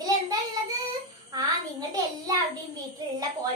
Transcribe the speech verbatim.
ഇതിലെന്താ ഉള്ളത്? ആ നിങ്ങളുടെ എല്ലാവരുടെയും വീട്ടിലുള്ള